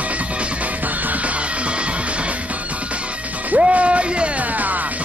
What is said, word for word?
Oh yeah!